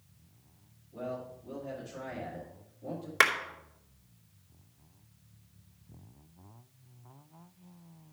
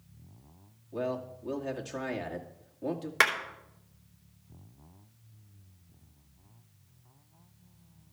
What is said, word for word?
Well, we'll have a try at it. Won't do.